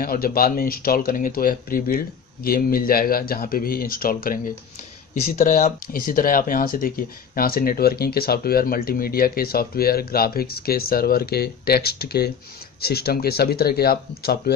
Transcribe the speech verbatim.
और जब बाद में इंस्टॉल करेंगे तो यह प्री बिल्ड गेम मिल जाएगा जहाँ पे भी इंस्टॉल करेंगे। इसी तरह आप इसी तरह आप यहाँ से देखिए, यहाँ से नेटवर्किंग के सॉफ्टवेयर, मल्टीमीडिया के सॉफ्टवेयर, ग्राफिक्स के, सर्वर के, टेक्स्ट के, सिस्टम के, सभी तरह के आप सॉफ्टवेयर